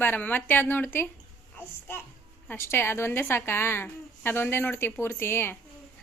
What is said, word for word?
ಬಾರಮ್ಮ ಮತ್ತೆ ಯಾವ್ದು ನೋಡ್ತಿ? ಅಷ್ಟೇ, ಅದೊಂದೇ ಸಾಕಾ? ಅದೊಂದೇ ನೋಡ್ತಿ ಪೂರ್ತಿ?